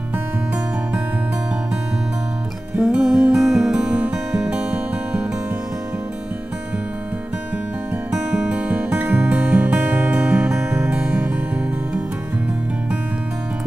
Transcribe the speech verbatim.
(no speech)